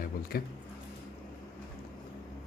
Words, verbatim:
बोल के।